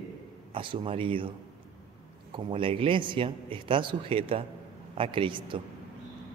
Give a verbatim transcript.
a su marido, como la Iglesia está sujeta a Cristo.